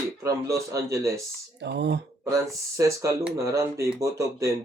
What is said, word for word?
from Los Angeles. Oh. Francesca Luna, Randy, both of them